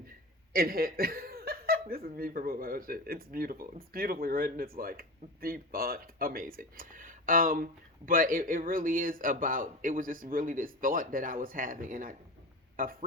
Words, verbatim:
It hit. This is me promoting my own shit. It's beautiful. It's beautifully written. It's like deep thought, amazing. Um, but it, it really is about. It was just really this thought that I was having, and I a.